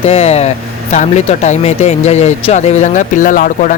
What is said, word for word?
అయితే ఫ్యామిలీతో టైం అయితే ఎంజాయ్ చేయొచ్చు. అదేవిధంగా పిల్లలు ఆడుకోవడానికి